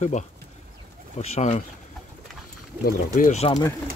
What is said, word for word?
Chyba patrzałem. Dobra, wyjeżdżamy.